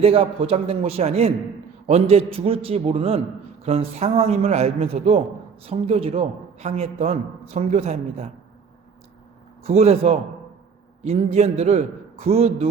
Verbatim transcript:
미래가 보장된 것이 아닌 언제 죽을지 모르는 그런 상황임을 알면서도 선교지로 향했던 선교사입니다. 그곳에서 인디언들을 그